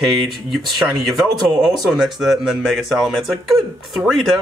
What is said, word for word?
Cage, Shiny Yveltal also next to that, and then Mega Salamence. A good three down.